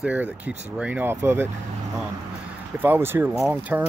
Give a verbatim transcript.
there that keeps the rain off of it. Um, if I was here long term,